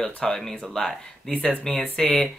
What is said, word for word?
Real talk, it means a lot. These that's being said,